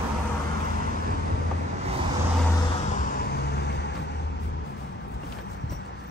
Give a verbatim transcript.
(no speech)